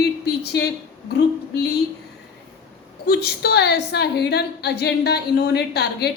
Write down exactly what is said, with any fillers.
पीठ पीछे ग्रुपली कुछ तो ऐसा हिडन एजेंडा इन्होंने टारगेट